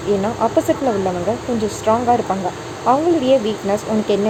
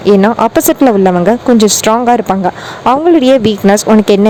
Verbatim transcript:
ஏன்னா ஆப்போசிட்டில் உள்ளவங்க கொஞ்சம் ஸ்ட்ராங்காக இருப்பாங்க. அவங்களுடைய வீக்னஸ் உனக்கு என்ன